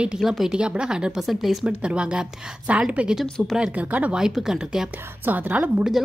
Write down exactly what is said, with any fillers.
ஐடிக்கெலாம் போயிட்டீங்க அப்படின்னா hundred percent placement தருவாங்க. சேலரி பேக்கேஜும் சூப்பராக இருக்கிறதுக்கான வாய்ப்புகள் இருக்குது. ஸோ அதனால் முடிஞ்ச